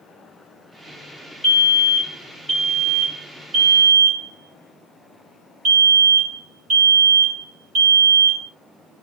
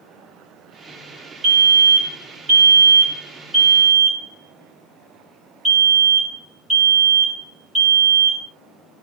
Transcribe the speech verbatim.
(no speech)